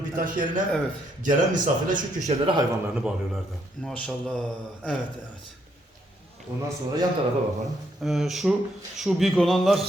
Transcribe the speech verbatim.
bir taş yerine. Evet. Gelen misafirler şu köşelere hayvanlarını bağlıyorlardı. Maşallah. Evet evet. Ondan sonra yan tarafa bakalım. Ee, şu şu büyük olanlar